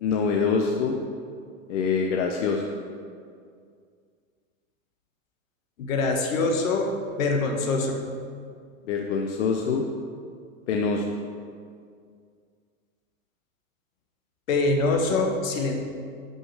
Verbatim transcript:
novedoso, eh, gracioso, Gracioso, vergonzoso. vergonzoso, penoso, Penoso, silencioso.